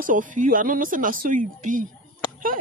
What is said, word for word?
of you, I don't know say na so you be.